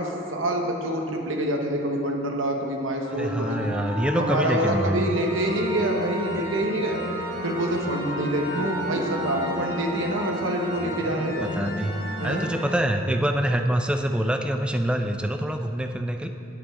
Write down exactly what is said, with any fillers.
साल बच्चों को ट्रिप लेके जाते थे, कभी वंडरला, कभी अरे मायसूर, हाँ कभी यार, ये लोग कभी हमारे लेके यहाँ नहीं गए। कभी लेके ही नहीं गए भाई, लेके ही नहीं गए। फिर बोलते फंड नहीं देते, क्यों भाई सरकार तो फंड देती है ना हर साल इनको लेके जाने का। पता नहीं। अरे तुझे पता है, एक बार मैंने हेडमास्टर से बोला कि हमें शिमला ले चलो थोड़ा घूमने फिरने के लिए।